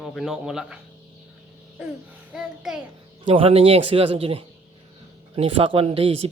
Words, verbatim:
เอาไปนอกหมดละอือแล้วไก่ยังทันได้แย่งเสื้อซ้ำจินี่อันนี้ฟักวันที่สิบ